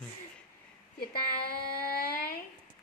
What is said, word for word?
Chia tay.